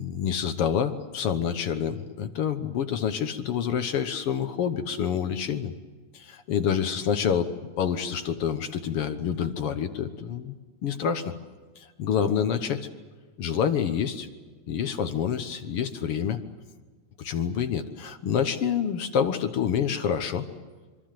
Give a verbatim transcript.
не создала в самом начале, это будет означать, что ты возвращаешься к своему хобби, к своему увлечению. И даже если сначала получится что-то, что тебя не удовлетворит, это не страшно. Главное начать. Желание есть, есть возможность, есть время. Почему бы и нет? Начни с того, что ты умеешь хорошо.